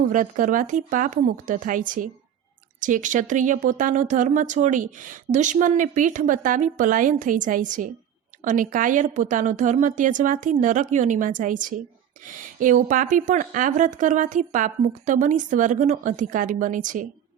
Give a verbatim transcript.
વ્રત કરવાથી પાપ મુક્ત થાય છે। જે ક્ષત્રિય પોતાનો ધર્મ છોડી દુશ્મનને પીઠ બતાવી પલાયન થઈ જાય છે અને કાયર પોતાનો ધર્મ ત્યજવાથી નરક યોનિમાં જાય છે, એવો પાપી પણ આ વ્રત કરવાથી પાપ મુક્ત બની સ્વર્ગનો અધિકારી બને છે।